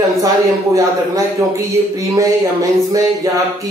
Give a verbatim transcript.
अनुसार ही हमको याद रखना है, क्योंकि ये प्री में या मेंस में या आपकी